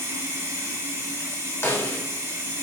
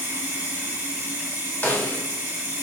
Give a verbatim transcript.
(no speech)